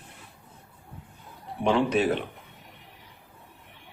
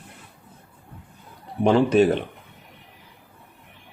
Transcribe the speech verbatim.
మనం తేగలం.